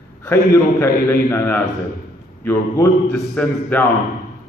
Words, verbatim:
خيرك إلينا نازل. Your good descends down